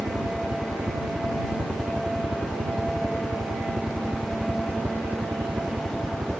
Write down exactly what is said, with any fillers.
(no speech)